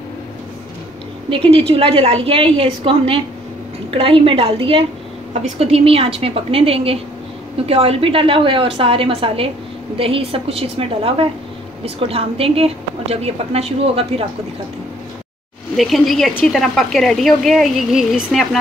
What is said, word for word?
देखें जी चूल्हा जला लिया है, ये इसको हमने कढ़ाई में डाल दिया है। अब इसको धीमी आंच में पकने देंगे क्योंकि ऑयल भी डाला हुआ है और सारे मसाले दही सब कुछ इसमें डाला हुआ है। इसको ढाँप देंगे और जब ये पकना शुरू होगा फिर आपको दिखाते हैं। देखें जी ये अच्छी तरह पक के रेडी हो गया है। ये घी इसने अपना